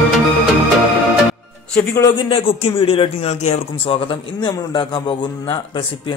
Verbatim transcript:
Shefi വ്ളോഗിന്റെ cooking വീഡിയോയിലോട്ട് നിങ്ങൾക്ക് ഏവർക്കും സ്വാഗതം. ഇന്ന് നമ്മൾ ഉണ്ടാക്കാൻ പോകുന്ന റെസിപ്പി